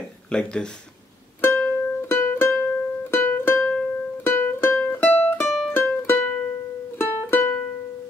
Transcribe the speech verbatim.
like this.